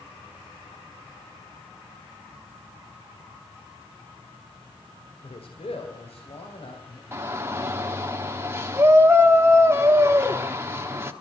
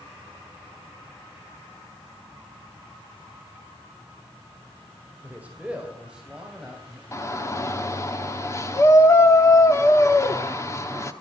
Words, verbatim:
But it's still it's long enough.